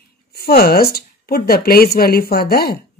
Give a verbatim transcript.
First, put the place value for the